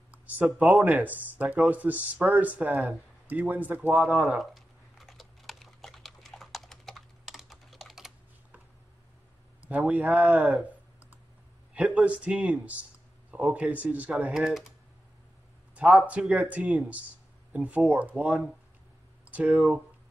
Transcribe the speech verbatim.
Sabonis. That goes to Spurs fan. He wins the quad auto. Then we have hitless teams. So O K C just got a hit. Top two get teams in four. One, two,